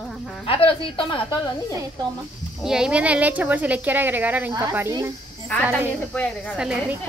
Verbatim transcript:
Ajá. Ah, pero sí toman a todas las niñas. Sí, toman. Y ahí viene leche por si le quiere agregar a la incaparina. Ah, sí. Ah, sale, también se puede agregar. Sale rica.